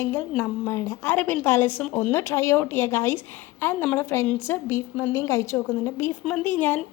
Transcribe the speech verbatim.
എങ്കിൽ നമ്മുടെ അറേബ്യൻ പാലസും ഒന്ന് ട്രൈ ഔട്ട് ചെയ്യുക ഗൈസ്. ആൻഡ് നമ്മുടെ ഫ്രണ്ട്സ് ബീഫ് മന്തിയും കഴിച്ചു നോക്കുന്നുണ്ട്. ബീഫ് മന്തി ഞാൻ